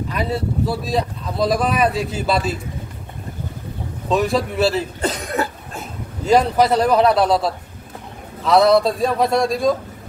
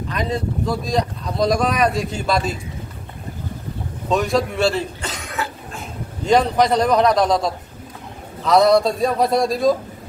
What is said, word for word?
আইনে যদি মনে করেন যে কি বাদী ভবিষ্যৎ বিবাদী ইয়ান ফয়সালা হল আদালতত আদালতে জিয়া ফয়সালা দিব